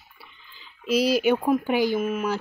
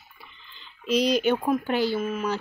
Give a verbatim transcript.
E eu comprei uma